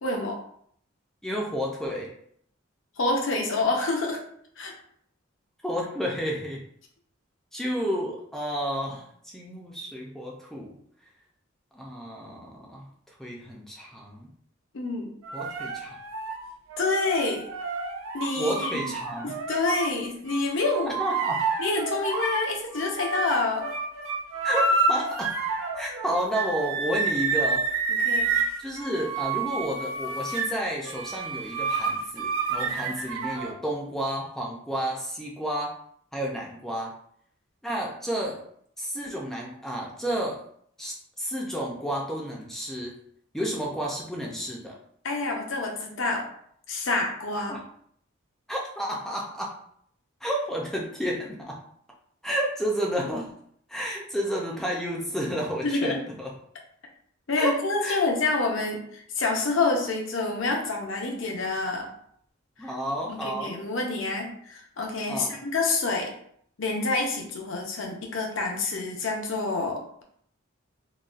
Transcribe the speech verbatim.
为什么？因为火腿，火腿什么？火腿就呃金木水火土，啊、腿很长，嗯，火腿肠，对，火腿你，肠，对，你没有，你很聪明啊，一下子就猜到了。好，那我我问你一个，OK，就是啊、如果我的我我现在手上有一个盘子，然后盘子里面有冬瓜、黄瓜、西瓜，还有南瓜，那这四种南啊，这四四种瓜都能吃，有什么瓜是不能吃的？哎呀，这我知道，傻瓜。我的天哪，这真的，这真的太幼稚了，我觉得。没有，这个就很像我们小时候的水准，我们要找难一点的。好 OK OK，好我问你啊，OK，三好，个水连在一起组合成一个单词，叫做